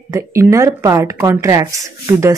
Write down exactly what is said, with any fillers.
The inner part contracts to the